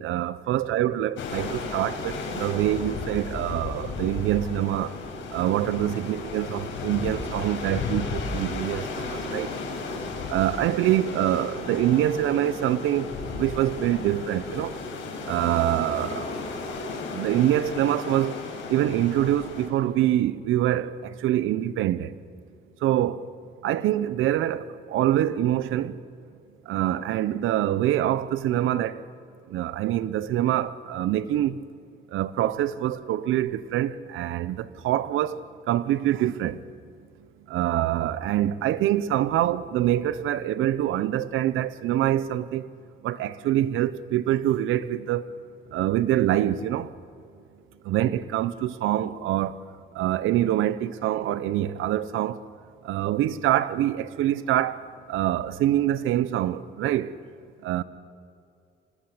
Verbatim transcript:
Uh, first, I would like, like to start with the way you said uh, the Indian cinema. Uh, what are the significance of Indian songs that we put in Indian cinemas, right? Uh, I believe uh, the Indian cinema is something which was built different. You know, uh, the Indian cinemas was even introduced before we we were actually independent. So I think there were always emotion uh, and the way of the cinema that uh, I mean the cinema uh, making uh, process was totally different and the thought was completely different. Uh, and I think somehow the makers were able to understand that cinema is something what actually helps people to relate with the uh, with their lives. You know, when it comes to song or uh, any romantic song or any other songs, uh, we start we actually start uh, singing the same song, right? Uh,